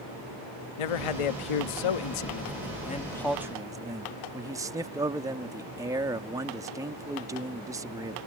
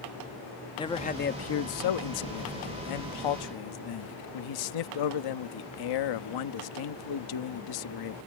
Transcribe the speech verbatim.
Never had they appeared so insignificant and paltry as then, when he sniffed over them with the air of one disdainfully doing a disagreeable